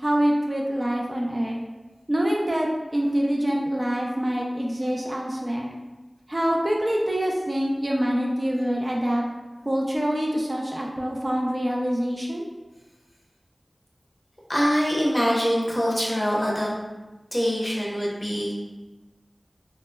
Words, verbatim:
how we treat life on Earth, knowing that intelligent life might exist elsewhere. How quickly do you think humanity would adapt culturally to such a profound realization? I imagine cultural adaptation would be